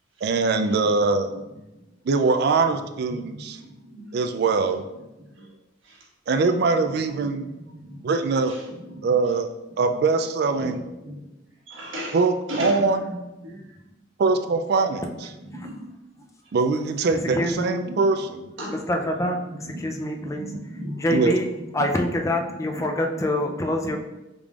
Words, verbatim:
And uh, there were honor students as well. And they might have even written a, a, a best-selling book on personal finance. But we can take that same person. Mister Fada, excuse me, please. J B, yes. I think that you forgot to close your